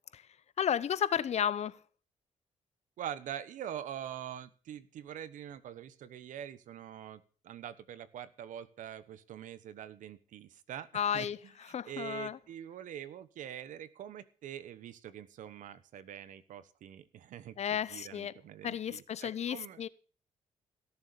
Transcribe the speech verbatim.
Allora, di cosa parliamo? Guarda, io, uhm, ti ti vorrei dire una cosa, visto che ieri sono andato per la quarta volta questo mese dal dentista, Dai. e ti volevo chiedere come te e visto che insomma sai bene i costi che Eh girano sì, intorno ai per gli dentisti, cioè come specialisti